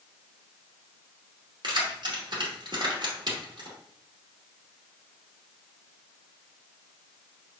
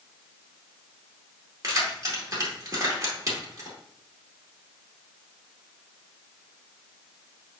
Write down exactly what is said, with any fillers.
(no speech)